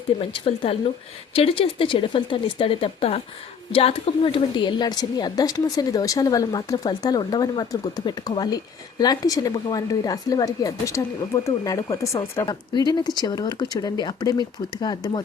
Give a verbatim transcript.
మంచి ఫలితాలను, చెడు చేస్తే చెడు ఫలితాన్ని ఇస్తాడే తప్ప జాతకంలో అటువంటి ఏళ్ళనాటి శని, అర్ధాష్టమ శని దోషాల వల్ల మాత్రం ఫలితాలు ఉండవని మాత్రం గుర్తుపెట్టుకోవాలి. అలాంటి శని భగవానుడు ఈ రాశుల వారికి అదృష్టాన్ని ఇవ్వబోతూ ఉన్నాడు కొత్త సంవత్సరం. వీడియోనైతే చివరి వరకు చూడండి, అప్పుడే మీకు పూర్తిగా అర్థమవుతుంది.